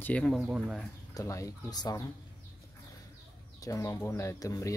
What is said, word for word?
chiến bong bồn mà từ lại cứ xóm trong bong bồn này tùm